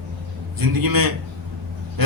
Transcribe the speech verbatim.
ज़िंदगी में